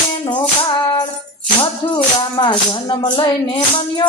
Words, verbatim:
તેનો કાળ મથુરામાં જન્મ લઈને બન્યો